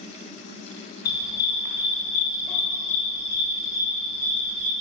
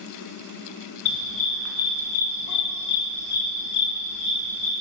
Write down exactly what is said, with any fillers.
(no speech)